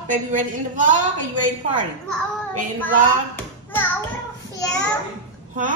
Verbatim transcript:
Baby, you ready to end the vlog? Or you ready to party? No. Ready to end the vlog? No, we don't feel. Huh?